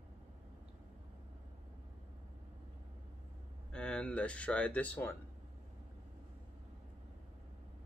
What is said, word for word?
And let's try this one.